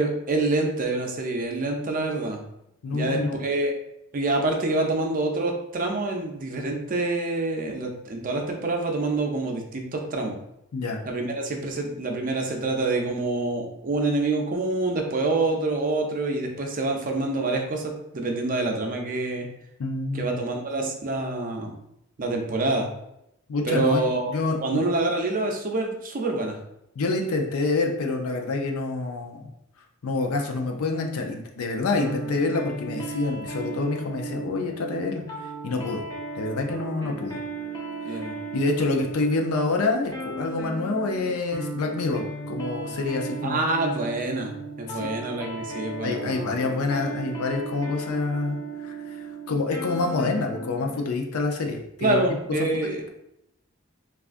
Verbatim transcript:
Es lenta, es una serie bien lenta, la verdad. Ya Nunca, después, no. y aparte que va tomando otros tramos en diferentes, en, la- en todas las temporadas va tomando como distintos tramos. La Ya. primera siempre se, la primera se trata de como un enemigo en común, después otro, otro, y después se van formando varias cosas dependiendo de la trama que, que va Mm, tomando las- la, la temporada. Mucha no. Pero Yo, cuando uno la agarra al hilo es súper, súper buena. yo la intenté de ver, pero la verdad que no, no hubo caso, no me pude enganchar. Int- De verdad, intenté verla porque me decían, sobre todo mi hijo me decía, oye, trata de verla. Y no pude. De verdad que no, no pude. Claro. Y de hecho lo que estoy viendo ahora, es co- algo más nuevo, es Black Mirror, como serie así como... Ah, buena, es Sí. buena la que sí, es Hay, buena, hay buena. varias buenas, hay varias como cosas, como, es como más moderna, pues, como más futurista la serie. Tiene varias Claro, cosas futuristas. eh,